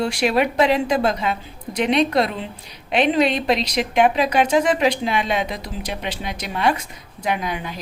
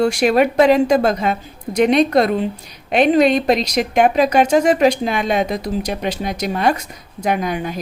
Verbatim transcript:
तो शेवटपर्यंत बघा, जेणेकरून ऐनवेळी परीक्षेत त्या प्रकारचा जर प्रश्न आला तर तुमच्या प्रश्नाचे मार्क्स जाणार नाही.